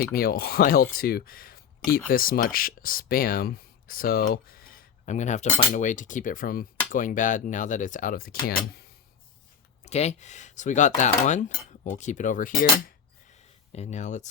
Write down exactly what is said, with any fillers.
take me a while to eat this much Spam, so I'm gonna have to find a way to keep it from going bad now that it's out of the can. Okay, so we got that one. We'll keep it over here. And now let's